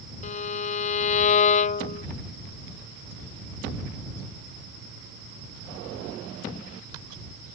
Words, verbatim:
(no speech)